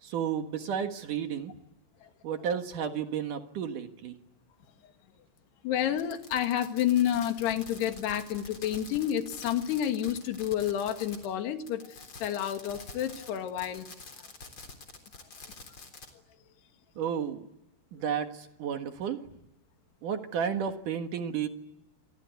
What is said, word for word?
So, besides reading, what else have you been up to lately? Well, I have been uh, trying to get back into painting. It's something I used to do a lot in college but fell out of it for a while. Oh, that's wonderful. What kind of painting do you?